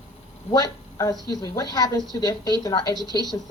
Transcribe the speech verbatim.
what, uh, excuse me, what happens to their faith in our education system?